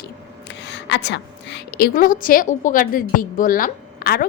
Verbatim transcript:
কি। আচ্ছা, এগুলো হচ্ছে উপকারদের দিক বললাম। আরও